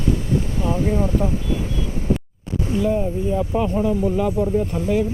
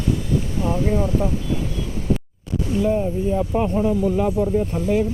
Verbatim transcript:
ਆ ਗਏ ਹੁਣ ਤਾਂ ਲੈ ਵੀ ਆਪਾਂ ਹੁਣ ਮੁੱਲਾਂਪੁਰ ਦੇ ਥੱਲੇ